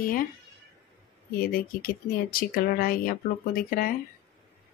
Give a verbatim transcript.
है। ये देखिए कितनी अच्छी कलर आई, आप लोग को दिख रहा है।